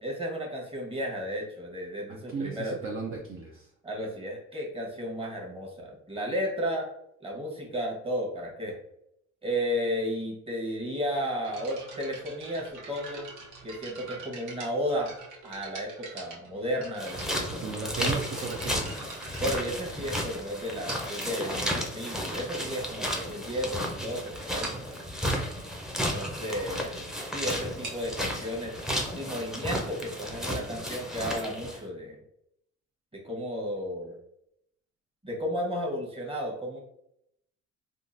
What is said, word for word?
Esa es una canción vieja, de hecho, de, de, de sus Aquiles y su primeros. talón de Aquiles. Algo así, es qué canción más hermosa. La letra, la música, todo, ¿para qué? Eh, y te diría, o- telefonía, supongo, que siento que es como una oda a la época moderna de la Como la que hemos visto recientemente. Bueno, y ese sí es como de la, es de los dos mil, ese sí es como dos mil diez, dos mil doce, por ahí. Entonces, sí, ese tipo de canciones y movimiento, que pues es una canción que habla mucho de, de cómo, de cómo hemos evolucionado, cómo